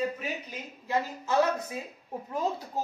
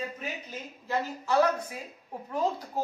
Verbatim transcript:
separately यानी अलग से उपरोक्त को